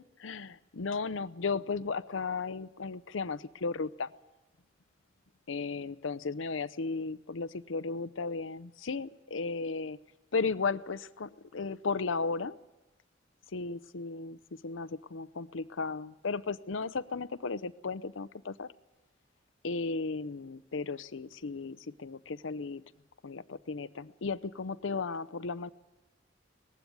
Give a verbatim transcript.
No, no, yo pues vo- acá hay algo que se llama ciclorruta. Eh, entonces me voy así por la ciclorruta, bien. Sí, eh, pero igual pues con- eh, por la hora, sí, sí, sí se me hace como complicado. Pero pues no exactamente por ese puente tengo que pasar. Eh, pero sí, sí, sí tengo que salir con la patineta. ¿Y a ti cómo te va por la mañana?